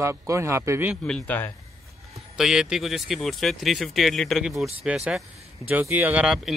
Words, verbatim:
आपको यहाँ पे भी मिलता है। तो ये थी कुछ इसकी boot space. Three fifty eight litre की बूट स्पेस है, जो कि अगर आप